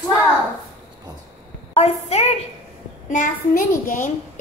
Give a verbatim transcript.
twelve. Pause. Our third math minigame